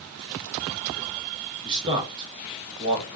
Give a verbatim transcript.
He stopped, walked